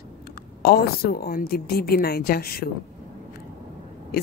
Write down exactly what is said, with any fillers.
also on the B B Naija show.